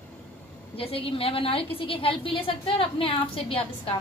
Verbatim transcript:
जैसे कि मैं बना रही हूँ, किसी की हेल्प भी ले सकते हैं और अपने आप से भी आप इस काम